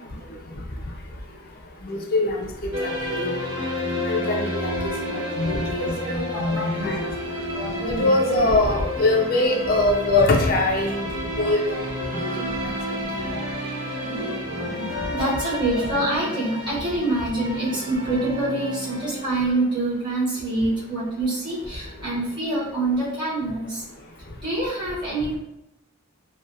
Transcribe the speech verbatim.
Digital landscapes are everywhere and can be accessed by remote G S M or by hands. It was uh, a way uh, for trying to pull music That's so beautiful. I think I can imagine it's incredibly satisfying to translate what you see and feel on the canvas. Do you have any